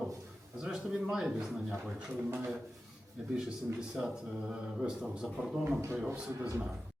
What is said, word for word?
Зрештою, він має визнання, бо якщо він має більше сімдесят виставок за кордоном, то його всюди знають.